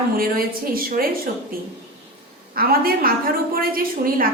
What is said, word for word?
মুড়ে রয়েছে ঈশ্বরের শক্তি। আমাদের মাথার উপরে যে সুনীল